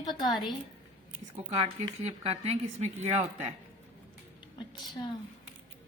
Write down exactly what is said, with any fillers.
पका रहे, इसको काट के इसलिए पकाते हैं कि इसमें कीड़ा होता है। अच्छा,